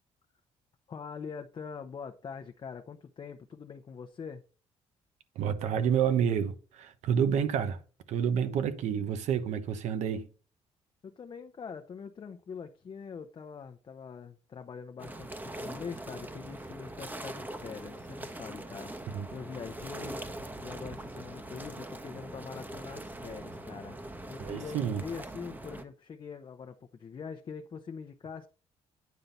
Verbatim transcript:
Fala, Iatan. Boa tarde, cara. Quanto tempo? Tudo bem com você? Boa tarde, meu amigo. Tudo bem, cara? Tudo bem por aqui. E você, como é que você anda aí? Eu também, cara. Tô meio tranquilo aqui, né? Eu tava, tava trabalhando bastante esse mês, cara. E peguei esse mês pra ficar de férias. Você não sabe, cara. Eu viajei e agora tô sem muito tempo. Eu tô pegando pra maratonar séries, cara. Eu Aí queria sim. ver, assim, por exemplo, cheguei agora há pouco de viagem. Queria que você me indicasse